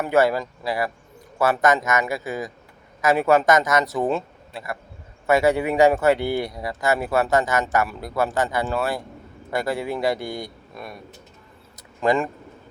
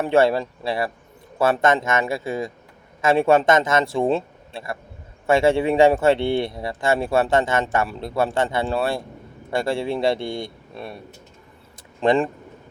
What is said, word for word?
น้ำย่อยมันนะครับความต้านทานก็คือถ้ามีความต้านทานสูงนะครับไฟก็จะวิ่งได้ไม่ค่อยดีนะครับถ้ามีความต้านทานต่ำหรือความต้านทานน้อยไฟก็จะวิ่งได้ดีอืมเหมือน